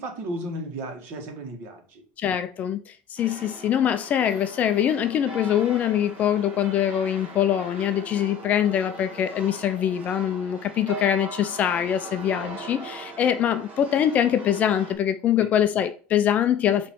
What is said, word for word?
Infatti lo uso nel via ceh sempre nei viaggi. Certo. Sì, sì, sì. No, ma serve, serve. Io n anch'io ne ho preso una, mi ricordo quando ero in Polonia, decisi di prenderla perché, ehm, mi serviva, mhmm, ho capito che era necessaria se viaggi, e ma potente e anche pesante, perché comunque Sì. quelle sai, pesanti alla fi